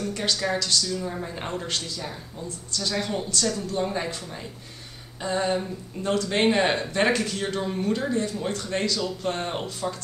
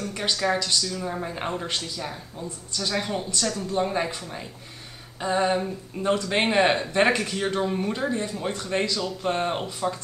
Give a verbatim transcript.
een kerstkaartje sturen naar mijn ouders dit jaar. Want ze zijn gewoon ontzettend belangrijk voor mij. Um, nota bene werk ik hier door mijn moeder. Die heeft me ooit gewezen op, uh, op vak